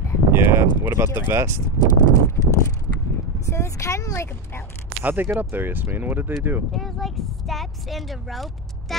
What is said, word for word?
Yeah, what about the vest? So it's kind of like a belt. How'd they get up there, Yasmin? What did they do? There's like steps and a rope that